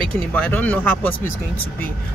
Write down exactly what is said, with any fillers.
making it, but I don't know how possible it's going to be.